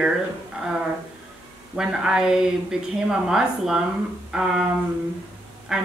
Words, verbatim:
Uh, when I became a Muslim, um,